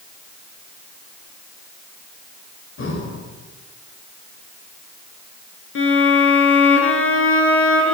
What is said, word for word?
(no speech)